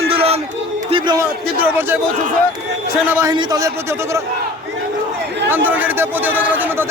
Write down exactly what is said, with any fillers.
আন্দোলন তীব্র তীব্র পর্যায়ে পৌঁছেছে। সেনাবাহিনী তাদের প্রতিহত করা আন্দোলনকারীদের প্রতিহত করার জন্য